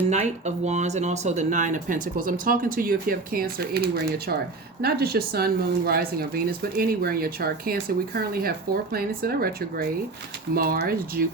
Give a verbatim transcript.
Knight of Wands and also the Nine of Pentacles. I'm talking to you if you have Cancer anywhere in your chart. Not just your Sun, Moon, Rising, or Venus, but anywhere in your chart. Cancer, we currently have four planets that are retrograde. Mars, Jupiter,